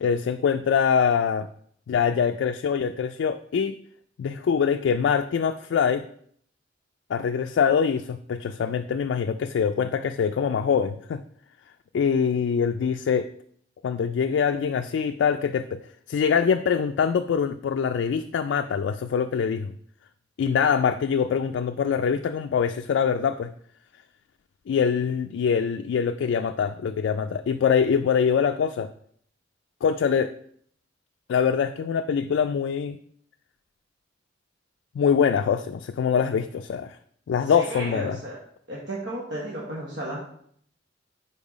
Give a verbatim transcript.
Él se encuentra, ya, ya él creció, ya él creció y descubre que Marty McFly ha regresado y sospechosamente me imagino que se dio cuenta que se ve como más joven. Y él dice, cuando llegue alguien así y tal, que te... Si llega alguien preguntando por, un- por la revista, mátalo. Eso fue lo que le dijo. Y nada, Marty llegó preguntando por la revista como para ver si eso era verdad, pues. Y él, y él, y él lo quería matar, lo quería matar. Y por ahí, y por ahí va la cosa. Cónchale, la verdad es que es una película muy, muy buena, José. No sé cómo no la has visto, o sea, las Sí, dos son o buenas. sea, es que es como te digo, pues, o sea, las